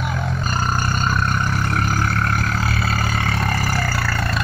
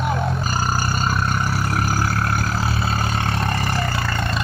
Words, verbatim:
(no speech)